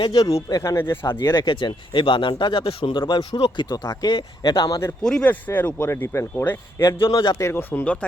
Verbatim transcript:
এই যে রূপ এখানে যে সাজিয়ে রেখেছেন এই বানানটা যাতে সুন্দরভাবে সুরক্ষিত থাকে, এটা আমাদের পরিবেশের উপরে ডিপেন্ড করে। এর জন্য যাতে এরকম সুন্দর থাকে